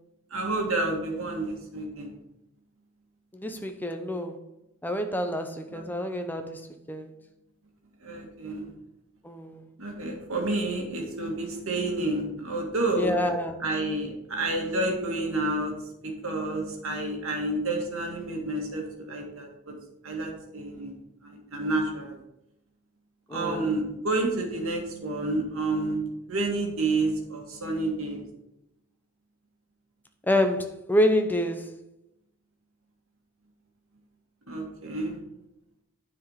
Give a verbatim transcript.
I hope there will be one this weekend. This weekend, no. I went out last weekend, so I'm not going out this weekend. Okay. Mm. Okay. For me, it will be staying in. Although Yeah. I I enjoy going out because I I intentionally made myself to like that, but I like staying in. I, I'm naturally. Um, Mm. Going to the next one. Um, rainy days or sunny days. Um, rainy days. Okay.